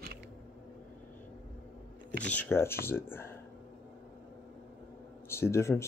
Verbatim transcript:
it just scratches it. See the difference?